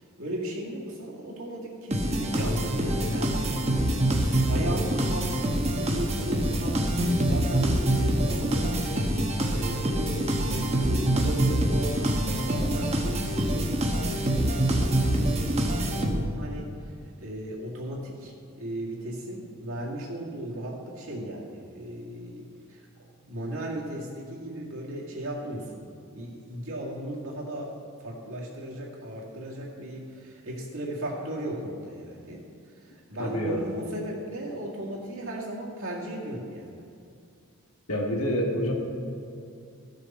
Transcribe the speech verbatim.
Böyle bir şeyin yoksa otomatik kesinlikle hani e, otomatik e, vitesin vermiş olduğu rahatlık şey yani e, manuel vitesteki gibi böyle şey yapmıyorsun. İlgi alanını daha da farklılaştıracak, arttıracak bir ekstra bir faktör yok orada yani. Ben Tabii ya. bu sebeple otomatiği her zaman tercih ediyorum yani. Ya bir de hocam